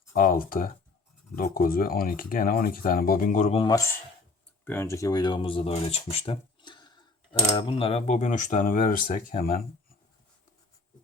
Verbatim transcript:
altı, dokuz ve on iki. Gene on iki tane bobin grubum var. Bir önceki videomuzda da öyle çıkmıştı. Bunlara bobin uçlarını verirsek hemen